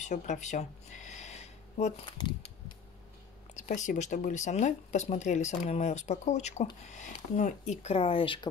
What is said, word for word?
все про все. Вот. Спасибо, что были со мной, посмотрели со мной мою распаковочку. Ну и краешком